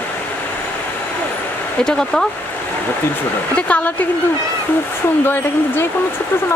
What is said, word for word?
এটা কত? তিনশো টাকা। এটা কালারটা কিন্তু খুব সুন্দর, এটা কিন্তু যে কোনো ছোট